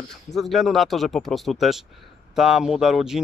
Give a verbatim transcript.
ze względu na to, że po prostu też ta młoda rodzina